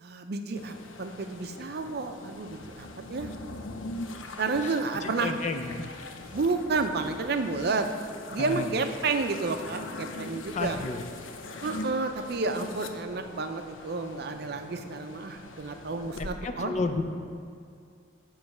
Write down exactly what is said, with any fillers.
Eee, biji apel jadi bisawo, aduh biji apet ya? Karena dia nggak Biji pernah klengkeng? bukan, klengkeng kan bulet, dia mah Heeh. gepeng gitu loh Kak, gepeng juga. Aduh. Heeh, tapi ya ampun enak banget itu, nggak ada lagi sekarang mah, udah nggak tahu musnah tuh Emangnya pohon. kalau du